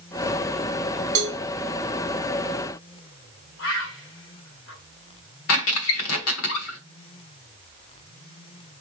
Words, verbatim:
(no speech)